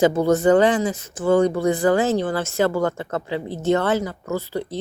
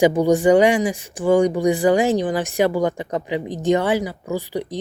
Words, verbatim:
листя було зелене, стволи були зелені, вона вся була така прям ідеальна, просто